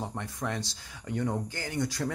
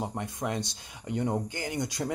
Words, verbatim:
of my friends, you know, gaining a tremendous